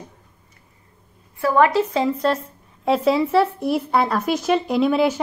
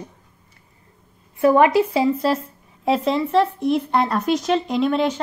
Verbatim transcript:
So what is census? A census is an official enumeration